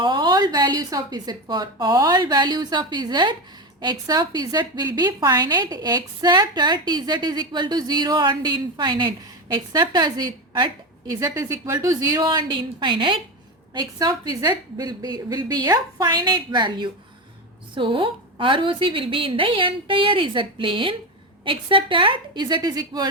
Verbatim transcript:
all values of z. For all values of z, x of z will be finite except at z is equal to zero and infinite. Except as it at z is equal to zero and infinite, x of z will be will be a finite value. So R O C will be in the entire z plane except at z is equal